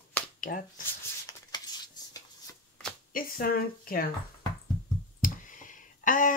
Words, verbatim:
quatre et cinq. Euh,